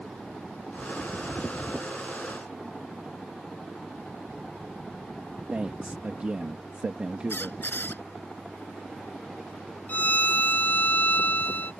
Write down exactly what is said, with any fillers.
Thanks again, said Vancouver.